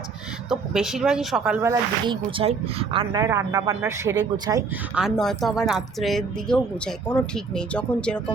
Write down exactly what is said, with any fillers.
তো বেশিরভাগই সকালবেলার দিকেই গুছাই, আর নয় রান্না বান্না সেরে গুছাই, আর নয়তো আবার রাত্রের দিকেও গুছাই, কোনো ঠিক নেই, যখন যেরকম